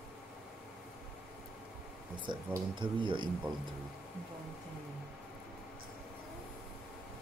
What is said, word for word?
Was that voluntary or involuntary? Involuntary.